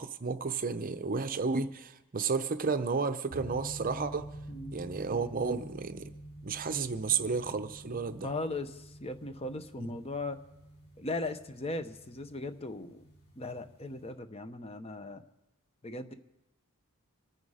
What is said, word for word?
في موقف يعني وحش قوي. بس هو الفكرة ان هو الفكرة ان هو الصراحة يعني هو هو يعني مش حاسس بالمسؤولية خالص الولد ده. خالص يا ابني خالص. والموضوع لا لا استفزاز استفزاز بجد و... لا لا قلة أدب يا عم. أنا أنا بجد